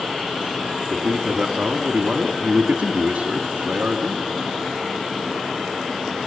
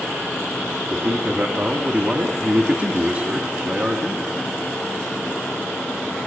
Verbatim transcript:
Technique of that power would be one of the tickets used for my R V.